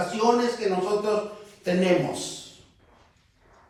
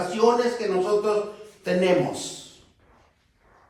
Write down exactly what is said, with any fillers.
que nosotros tenemos.